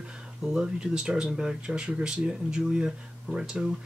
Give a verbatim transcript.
Love You to the Stars and Back, Joshua Garcia and Julia Barreto.